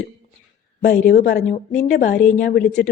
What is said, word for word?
ഭൈരവ് പറഞ്ഞു, നിന്റെ ഭാര്യയെ ഞാൻ വിളിച്ചിട്ട്